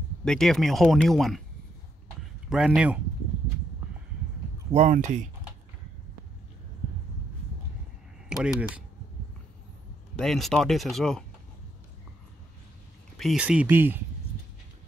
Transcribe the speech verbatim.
They gave me a whole new one. Brand new. Warranty. What is this? They installed this as well. P C B.